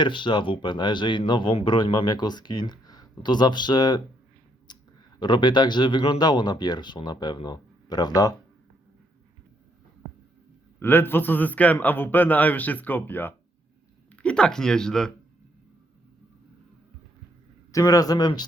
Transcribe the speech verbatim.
pierwszy A W P, a jeżeli nową broń mam jako skin, no to zawsze robię tak, żeby wyglądało na pierwszą na pewno, prawda? Ledwo co zyskałem A W P, a już jest kopia. I tak nieźle. Tym razem M